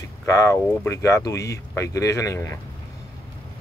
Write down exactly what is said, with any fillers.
ficar ou obrigado a ir para igreja nenhuma.